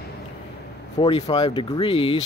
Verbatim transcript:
forty-five degrees.